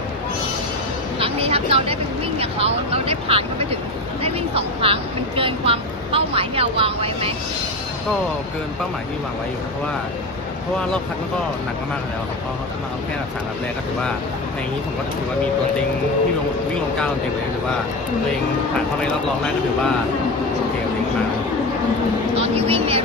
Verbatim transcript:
ครั้งนี้ครับเราได้ไปวิ่งกับเขาเราได้ผ่านเขาไปถึงได้วิ่งสองครั้งมันเกินความเป้าหมายที่เราวางไว้ไหมก็เกินเป้าหมายที่วางไว้อยู่เพราะว่าเพราะว่ารอบคัดมันก็หนักมากแล้วครับเพราะมาเอาแค่สามนัดแรกก็ถือว่าในนี้ผมก็ถือว่ามีตัวเต็งที่วิ่งลงก้าวเต็มเลยถือว่าตัวเองผ่านเข้าไปรอบรองได้ก็ถือว่าโอเคเต็งมากตอนที่วิ่งเนี่ย